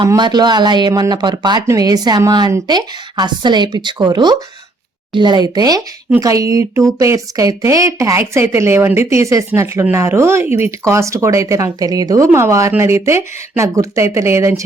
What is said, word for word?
సమ్మర్లో అలా ఏమన్నా పొరపాటును వేసామా అంటే అస్సలు వేయించుకోరు పిల్లలైతే. ఇంకా ఈ టూ పేర్స్కి అయితే ట్యాక్స్ అయితే లేవండి, తీసేసినట్లున్నారు. వీటి కాస్ట్ కూడా అయితే నాకు తెలియదు, మా వారిని అడిగితే నాకు గుర్తు అయితే లేదని